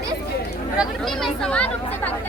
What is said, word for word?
प्रकृति में समान रूप से भागता